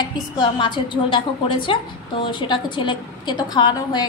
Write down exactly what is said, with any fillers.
এক পিস মাছের ঝোল দেখো করেছে, তো সেটাকে ছেলেকে তো খাওয়ানো হয়ে